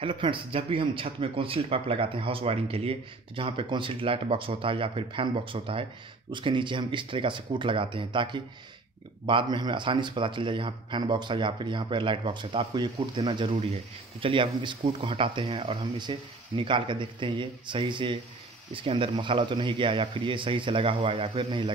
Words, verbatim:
Hello friends, जब भी हम छत में कॉन्सील्ड पाइप लगाते हैं हाउस वायरिंग के लिए, तो जहाँ पे कॉन्सील्ड लाइट बॉक्स होता है या फिर फैन बॉक्स होता है, उसके नीचे हम इस तरीक़ा से कूट लगाते हैं ताकि बाद में हमें आसानी से पता चल जाए यहाँ पे फैन बॉक्स है या फिर यहाँ पे लाइट बॉक्स है। तो आपको ये कूट देना ज़रूरी है। तो चलिए अब हम इस कूट को हटाते हैं और हम इसे निकाल कर देखते हैं ये सही से इसके अंदर मसाला तो नहीं गया या फिर ये सही से लगा हुआ है या फिर नहीं लगा।